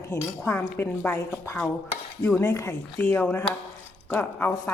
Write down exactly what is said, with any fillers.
เห็นความเป็นใบกะเพราอยู่ในไข่เจียวนะคะก็เอา